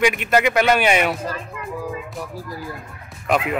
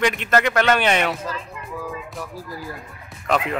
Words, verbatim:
Wait किया कि पहला भी आए हो? काफ़ी वार